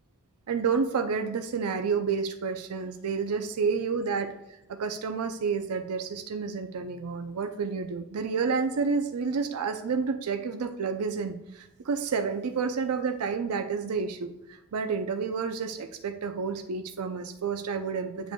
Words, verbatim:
And don't forget the scenario based questions. They'll just say you that a customer says that their system isn't turning on. What will you do? The real answer is we'll just ask them to check if the plug is in, because seventy percent of the time that is the issue. But interviewers just expect a whole speech from us. First, I would empathize